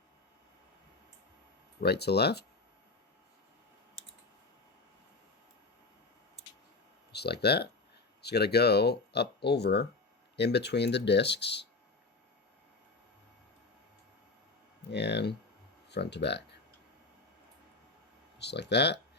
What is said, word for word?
right to left, just like that. It's going to go up over in between the discs and front to back, just like that.